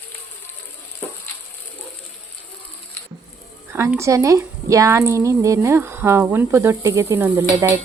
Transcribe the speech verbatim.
ಅಂಚನೆ ಯಾನಿ ನಿಂದೇನು ಉನ್ಪುದೊಟ್ಟಿಗೆ ತಿನ್ನೊಂದುಲ್ಲೆ ದಾಯೆ